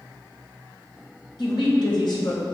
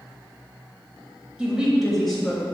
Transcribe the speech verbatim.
He winked as he spoke.